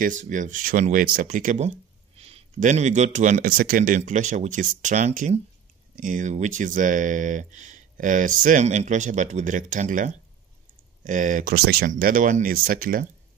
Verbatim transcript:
case we have shown where it's applicable. Then we go to an, a second enclosure, which is trunking, uh, which is a, a same enclosure but with rectangular uh, cross section. The other one is circular.